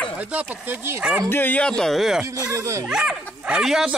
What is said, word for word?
Айда, подходи. А где я-то? Э? А я-то?